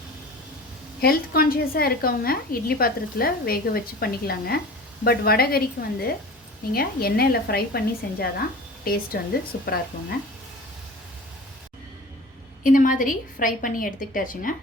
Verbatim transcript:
Health கான்ஷியஸாக இருக்கவங்க இட்லி பாத்திரத்தில் வேக வச்சு பண்ணிக்கலாங்க. பட் வடகரிக்கு வந்து நீங்கள் எண்ணெயில் ஃப்ரை பண்ணி செஞ்சால் தான் டேஸ்ட் வந்து சூப்பராக இருக்குங்க. இந்த மாதிரி ஃப்ரை பண்ணி எடுத்துக்கிட்டாச்சுங்க.